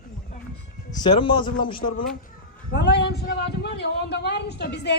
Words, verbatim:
Serum mu hazırlamışlar buna? Vallahi hemşire bacım var ya onda varmış da biz de